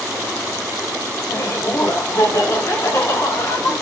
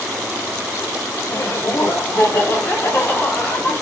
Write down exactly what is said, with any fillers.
(no speech)